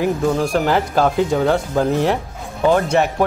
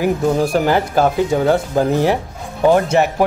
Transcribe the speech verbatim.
दोनों से मैच काफ़ी ज़बरदस्त बनी है और जैकपॉट